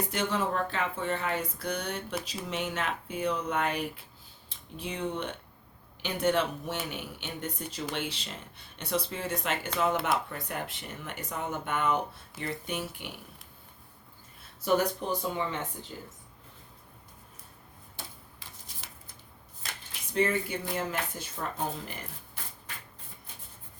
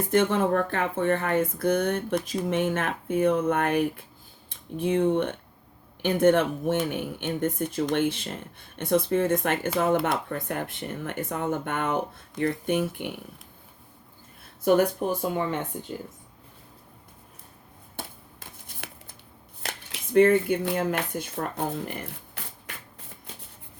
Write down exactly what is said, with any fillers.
It's still going to work out for your highest good, but you may not feel like you ended up winning in this situation. And so Spirit is like, it's all about perception. Like, it's all about your thinking. So let's pull some more messages. Spirit, give me a message for Omen.